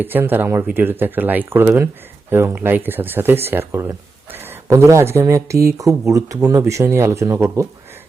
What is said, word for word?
দেখছেন তারা আমার ভিডিওটিতে একটা লাইক করে দেবেন এবং লাইকের সাথে সাথে শেয়ার করবেন। বন্ধুরা, আজকে আমি একটি খুব গুরুত্বপূর্ণ বিষয় নিয়ে আলোচনা করব।